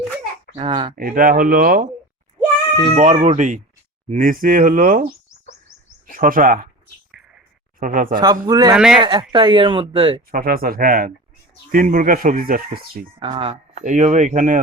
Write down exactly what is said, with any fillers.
এটা হলো বরবটি, নিচে হলো শশা, শশা চাষ সবগুলো মানে একটা ইয়ের মধ্যে শশা চাষ। হ্যাঁ, তিন প্রকার সবজি চাষ করছি এইভাবে এখানে।